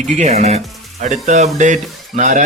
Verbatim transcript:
അടുത്ത അപ്ഡേറ്റ് നാരായണ